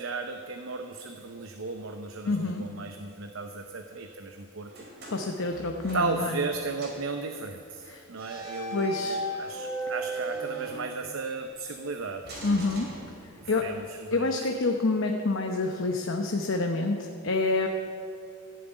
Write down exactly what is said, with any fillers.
calhar quem mora no centro de Lisboa, mora nas zonas uhum. de Lisboa mais movimentadas, etcétera, e até mesmo Porto, possa ter outra opinião. Talvez tenha uma opinião diferente, não é? Eu pois. Acho, acho que há cada vez mais essa possibilidade. Uhum. Eu, eu acho que aquilo que me mete mais aflição, sinceramente, é